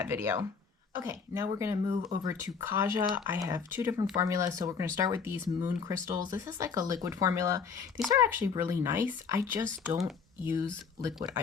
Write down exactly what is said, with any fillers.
video. Okay, now we're going to move over to Kaja. I have two different formulas, so we're going to start with these moon crystals. This is like a liquid formula. These are actually really nice. I just don't use liquid